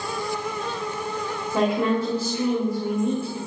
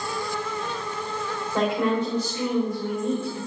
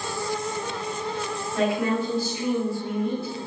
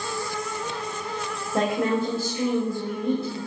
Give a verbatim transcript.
Like mountain streams we meet.